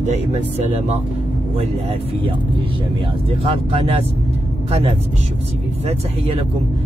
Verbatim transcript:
دائما السلامة والعافية للجميع. أصدقاء القناة قناة شوف تي في، فتحية لكم